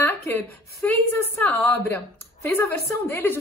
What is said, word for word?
Hacker fez essa obra, fez a versão dele de